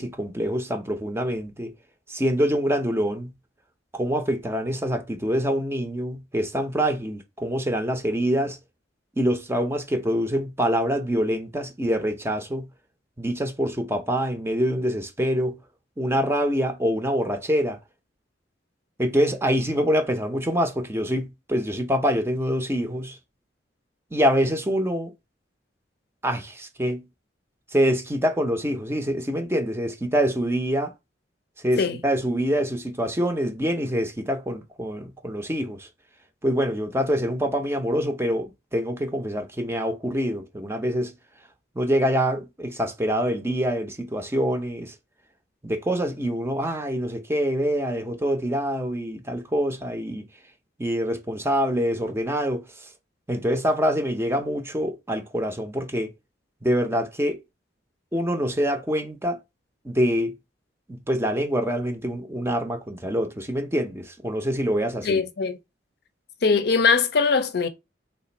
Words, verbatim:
y complejos tan profundamente, siendo yo un grandulón? ¿Cómo afectarán estas actitudes a un niño que es tan frágil? ¿Cómo serán las heridas y los traumas que producen palabras violentas y de rechazo dichas por su papá en medio de un desespero, una rabia o una borrachera? Entonces ahí sí me pone a pensar mucho más, porque yo soy, pues yo soy papá, yo tengo dos hijos, y a veces uno, ay, es que se desquita con los hijos, ¿sí? ¿Sí, sí me entiendes? Se desquita de su día, se desquita Sí, de su vida, de sus situaciones, bien, y se desquita con, con, con los hijos. Pues bueno, yo trato de ser un papá muy amoroso, pero tengo que confesar que me ha ocurrido, que algunas veces uno llega ya exasperado del día, de situaciones, de cosas, y uno, ay, no sé qué, vea, dejó todo tirado y tal cosa, y, y irresponsable, desordenado. Entonces esta frase me llega mucho al corazón, porque de verdad que uno no se da cuenta de, pues la lengua es realmente un, un arma contra el otro, ¿sí me entiendes? O no sé si lo veas así. sí, sí. Sí, y más con los niños.